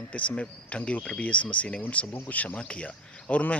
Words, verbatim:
मांगते समय टंगे हुए प्रभु यीशु मसीह ने उन सबों को क्षमा किया और उन्हें